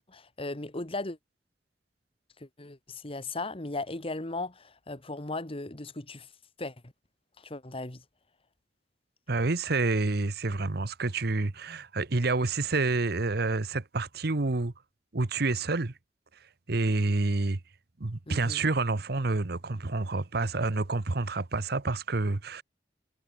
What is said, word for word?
Euh, mais au-delà de ce que c'est à ça, mais il y a également euh, pour moi de, de ce que tu fais, tu vois, dans ta vie. Ah oui, c'est c'est vraiment ce que tu. Euh, il y a aussi ces- euh, cette partie où où tu es seul et bien Mhm. sûr un enfant ne ne comprendra pas ça, ne comprendra pas ça parce que